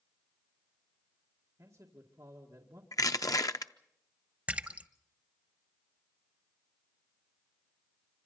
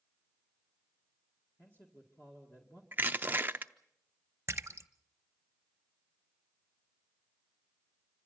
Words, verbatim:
Hence it would follow that one